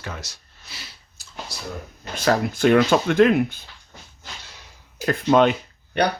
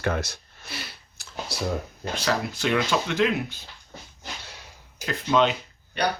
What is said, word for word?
guys. So yeah. So, see you on top of the dunes. If my yeah